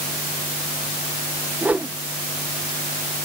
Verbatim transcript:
(no speech)